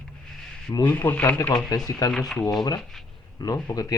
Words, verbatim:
muy importante cuando está citando su obra, ¿no? Porque tiene